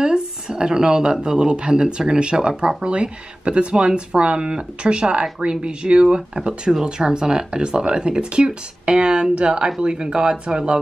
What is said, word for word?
I don't know that the little pendants are gonna show up properly, but this one's from Trisha at Green Bijou. I put two little charms on it. I just love it. I think it's cute. And uh, I believe in God, so I love